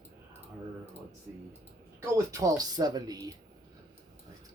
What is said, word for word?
Or let's see, go with twelve seventy.